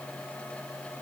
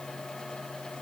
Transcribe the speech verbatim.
(no speech)